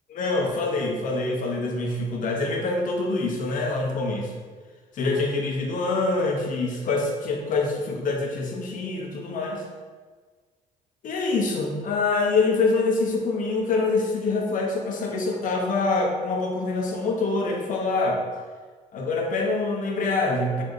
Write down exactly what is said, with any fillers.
Não, falei, falei, falei das minhas dificuldades. Ele me perguntou tudo isso, né, lá no começo. Se eu já tinha dirigido antes, quais, tinha- quais dificuldades eu tinha sentido, tudo mais. E é isso. Aí ele fez um exercício comigo, que era um exercício de reflexo para saber se eu estava com uma boa coordenação motora. Ele falou, ah, agora pega na embreagem.